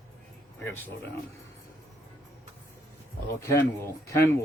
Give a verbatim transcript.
I gotta slow down. Although Ken will, Ken will